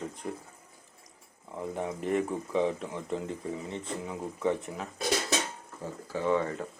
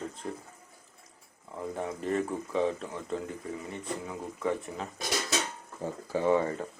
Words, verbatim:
வச்சு அவ்வளோதான். அப்படியே குக் ஆகட்டும் ஒரு டுவெண்ட்டி ஃபைவ் மினிட்ஸ் இன்னும் குக் ஆச்சுன்னா பக்காவாக ஆகிடும்.